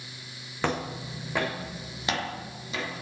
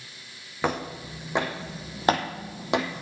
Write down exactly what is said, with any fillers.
(no speech)